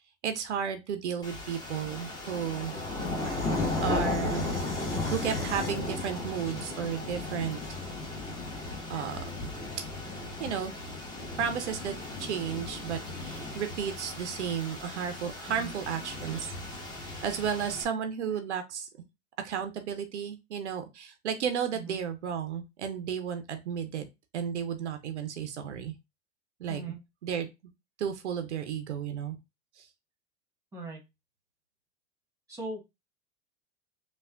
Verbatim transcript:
It's hard to deal with people who are who kept having different moods or different um, you know promises that change but repeats the same harmful harmful actions, as well as someone who lacks accountability, you know like you know that they are wrong and they won't admit it and they would not even say sorry, like Mm-hmm. they're too full of their ego you know All right. So